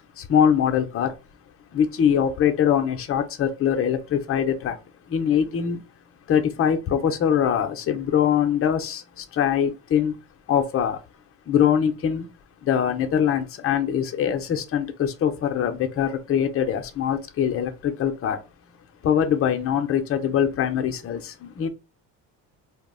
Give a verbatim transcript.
small model car, which he operated on a short circular electrified track. In eighteen thirty-five, Professor uh, Sybrondas Straten of uh, Groningen, the Netherlands, and his assistant Christopher Becker created a small-scale electrical car powered by non-rechargeable primary cells. In